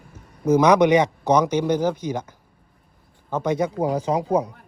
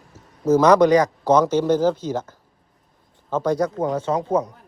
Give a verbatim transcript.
มือม้าเบอร์แรกกองเต็มเลยแล้วพี่ละเอาไปจากพวงละสองพวง